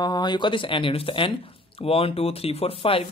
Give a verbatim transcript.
यो कति छ n हेर्नुस् त n one two three four five